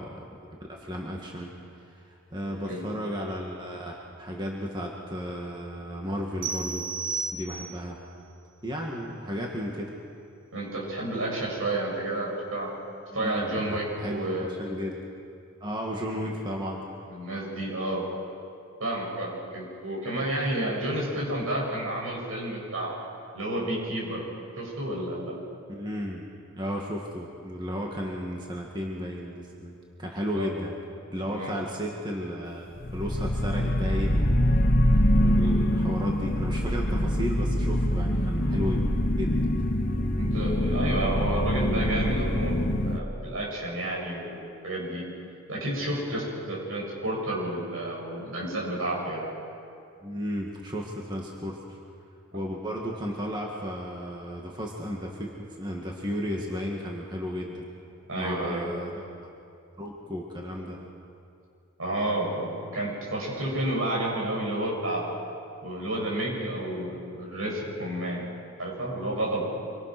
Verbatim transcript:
الافلام اكشن. أه بتفرج على الحاجات بتاعت آه، مارفل برضو، دي بحبها، يعني حاجات من كده. انت بتحب الاكشن شويه، انت كده بتتفرج بتتفرج على جون ويك بحب الاكشن جدا. اه، وجون ويك طبعا. والناس دي. اه فاهمك فاهمك وكمان يعني جون ستيتم ده كان عمل فيلم بتاع اللي هو بي كيبر، شفته ولا لا؟ امم اه، شفته، اللي هو كان من سنتين باين لسه، كان حلو جدا. اه اللي هو بتاع اه الست اللي فلوسها اتسرقت باين، والحوارات دي انا مش فاكر التفاصيل، بس شفته يعني كان حلو جدا. انت ايوه، هو الراجل ده جامد عموما في الاكشن يعني والحاجات دي. اكيد شفت ترانسبورتر والاجزاء بتاعته يعني. امم شفت ترانسبورتر، وبرضه كان طالع في ذا فاست اند ذا فيوريوس باين، كان حلو جدا مع ايوه ايوه. روك والكلام ده. اه كانت شفت له فيلم بقى عجبني قوي، اللي هو بتاع اللي هو ذا ميج او ريسك اوف مان، عارفها اللي هو غضب